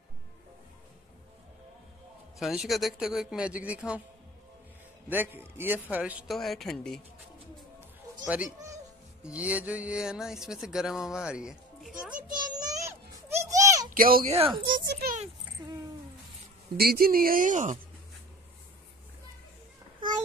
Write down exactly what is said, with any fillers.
संशिका देख, तेरे को एक मैजिक दिखाऊं। देख ये फर्श तो है ठंडी, पर ये जो ये है ना, इसमें से गर्म हवा आ रही है। क्या हो गया? डीजी नहीं आया।